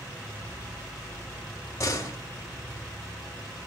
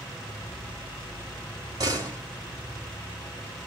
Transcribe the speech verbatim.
(no speech)